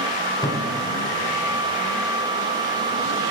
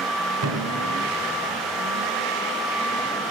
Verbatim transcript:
(no speech)